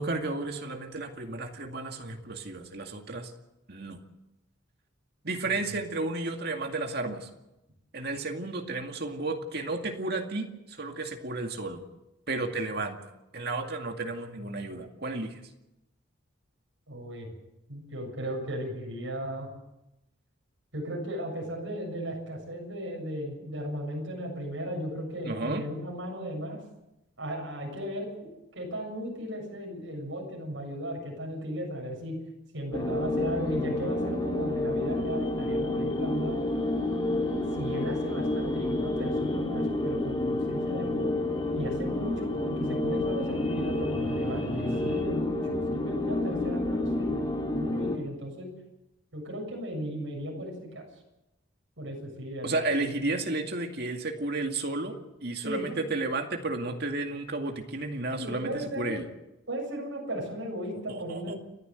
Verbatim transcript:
cargadores solamente las primeras tres balas son explosivas, las otras no. Diferencia entre uno y otro, además de las armas. En el segundo tenemos un bot que no te cura a ti, solo que se cura él solo, pero te levanta. En la otra no tenemos ninguna ayuda. ¿Cuál eliges? Uy, yo creo que elegiría... Yo creo que a pesar de, de la escasez de, de, de armamento en la primera, yo creo que uh-huh. una mano de más, hay que ver qué tan útil es el, el bot que nos va a ayudar, qué tan útil es, a ver si, si en verdad va a ser algo, y ya que va a ser como de la vida real, estaríamos ayudando. Si él hace bastante y una persona, pues, pero con conciencia de uno, y hace mucho, porque se puede saber esa actividad, pero no levante, sirve mucho, sirve la tercera mano, sirve muy útil. Entonces, yo creo que me, me iría por ese caso. Por eso sí. O sea, elegirías el hecho de que él se cure él solo y solamente sí. te levante, pero no te dé nunca botiquines ni nada, solamente se cure él. Puede ser una persona egoísta por una